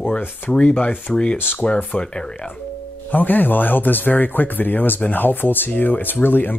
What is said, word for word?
or a three by three square foot area. Okay, well I hope this very quick video has been helpful to you. It's really important